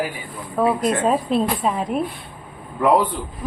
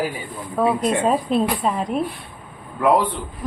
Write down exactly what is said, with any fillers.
okay sir pink sorry blouse